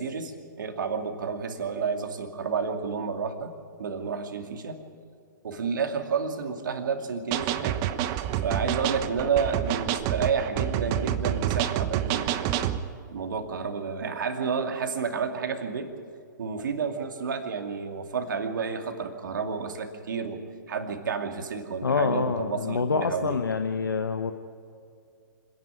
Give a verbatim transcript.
سيريز يقطع برضه الكهرباء، بحيث لو انا عايز افصل الكهرباء عليهم كلهم مره واحده بدل ما اروح اشيل فيشه. وفي الاخر خالص المفتاح ده بسلكين. فعايز اقول لك ان انا مستريح جدا جدا بسبب موضوع الكهرباء ده. يعني عارف ان انا حاسس انك عملت حاجه في البيت ومفيده، وفي نفس الوقت يعني وفرت عليك بقى ايه خطر الكهرباء واسلاك كتير وحد يتكعبل في سلك ولا حاجه. اه الموضوع اصلا يعني هو